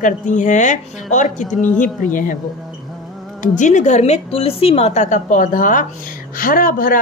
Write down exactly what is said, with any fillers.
करती हैं और कितनी ही प्रिय हैं वो। जिन घर में तुलसी माता का पौधा हरा भरा